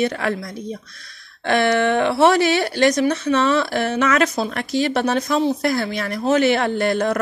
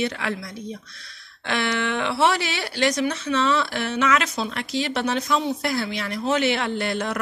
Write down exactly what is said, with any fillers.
المالية. آه هولي لازم نحنا آه نعرفهم، أكيد بدنا نفهمهم فهم، يعني هولي